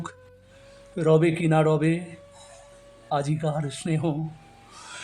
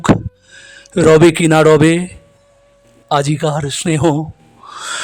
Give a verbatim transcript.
রবে কি না রবে আজিকার স্নেহ।